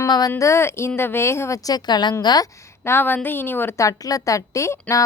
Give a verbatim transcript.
நம்ம வந்து இந்த வேக வச்ச கிழங்க நான் வந்து இனி ஒரு தட்டில் தட்டி நான்